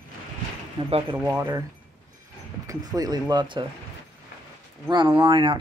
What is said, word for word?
and a bucket of water. I'd completely love to run a line out